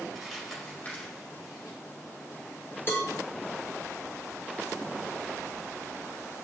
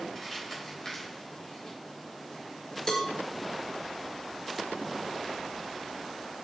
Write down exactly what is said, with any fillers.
(no speech)